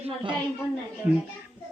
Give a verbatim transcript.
पण नाही